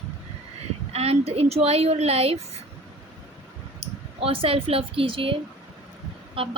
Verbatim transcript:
And enjoy your life और self love कीजिए। आप